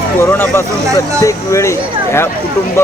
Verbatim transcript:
कोरोनापासून प्रत्येक वेळी ह्या कुटुंब